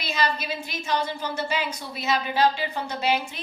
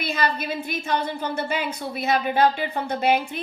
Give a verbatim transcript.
We have given three thousand from the bank, so we have deducted from the bank three